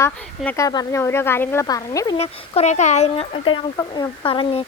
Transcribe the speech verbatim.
എന്നൊക്കെ പറഞ്ഞ് ഓരോ കാര്യങ്ങൾ പറഞ്ഞ് പിന്നെ കുറേ കാര്യങ്ങളൊക്കെ നമുക്ക് പറഞ്ഞ്